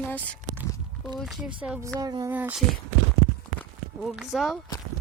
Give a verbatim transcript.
У нас получился обзор на наш вокзал.